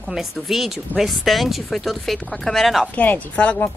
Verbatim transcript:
começo do vídeo, o restante foi todo feito com a câmera nova. Kennedy, fala alguma